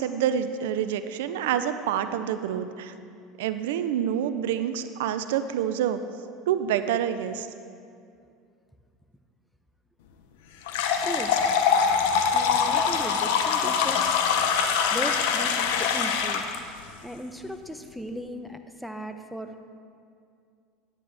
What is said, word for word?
accept the re- rejection as a part of the growth. Every no brings us the closer to better a yes. Yes, uh, like a rejection teaches both trust and growth. And instead of just feeling uh, sad for